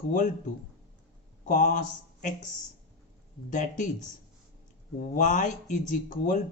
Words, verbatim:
equal to cos x, that is y is equal